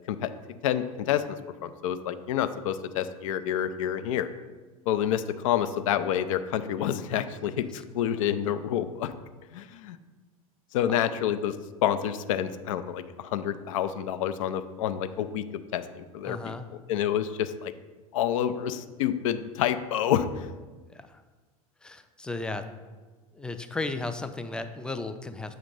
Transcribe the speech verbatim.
compet ten contestants were from, so it's like, "You're not supposed to test here, here, here, and here." Well, they missed a comma, so that way their country wasn't actually excluded in the rule book. So, naturally, those sponsors spent, I don't know, like, a hundred thousand dollars on a on, like, a week of testing for their Uh-huh. people, and it was just, like, all over a stupid typo. Yeah. So, yeah, it's crazy how something that little can have